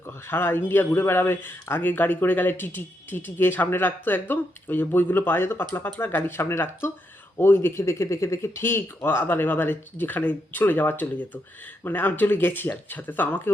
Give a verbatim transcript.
সারা India ঘুরে বেড়াবে। আগে গাড়ি করে গেলে টিটি টিটিকে সামনে রাখতো, একদম ওই যে বইগুলো পাওয়া যেত পাতলা পাতলা, গাড়ির সামনে রাখতো, ওই দেখে দেখে দেখে দেখে ঠিক আদালে বাদালে যেখানে চলে যাওয়ার চলে যেত। মানে আমি চলে গেছি আর সাথে, তো আমাকে